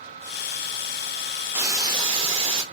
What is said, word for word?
(no speech)